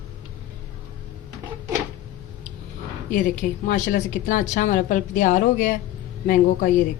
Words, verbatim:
ये देखें माशाल्लाह से कितना अच्छा हमारा पल्प तैयार हो गया है मैंगो का। ये देखें